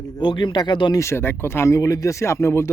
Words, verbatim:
অগ্রিম টাকা দেওয়া নিষেধ, এক কথা আমি বলে দিয়েছি, আপনি বলতে